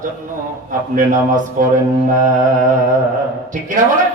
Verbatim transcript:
জন্য আপনি নামাজ পড়েন না, ঠিক কিনা বলেন?